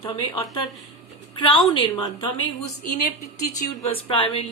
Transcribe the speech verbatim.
মাধ্যমে অর্থাৎ ক্রাউনের মাধ্যমে হুজ ইনএপ্টিটিউড ওয়াজ প্রাইমারিলি